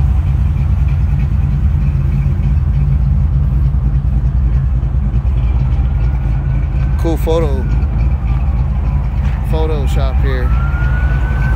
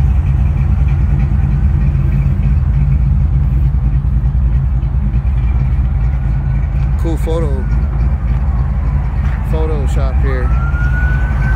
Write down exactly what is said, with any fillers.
Cool photo, photo shop here.